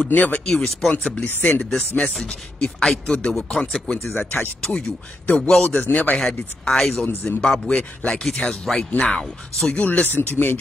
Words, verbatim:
would never irresponsibly send this message if I thought there were consequences attached to you. The world has never had its eyes on Zimbabwe like it has right now. So you listen to me and